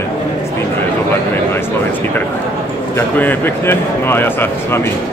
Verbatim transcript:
S tým, že zohľadňujem aj slovenský trh. Ďakujeme pekne, no a ja sa s vami